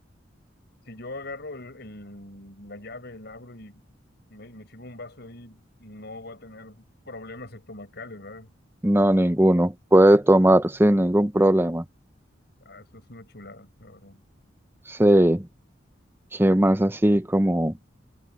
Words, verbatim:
Si yo agarro el, el- la llave, la abro y me, me sirvo un vaso ahí, no voy a tener problemas estomacales, ¿verdad? No, ninguno. Puedes tomar sin ningún problema. Ah, eso es una chulada, la verdad. Sí, ¿qué más así como?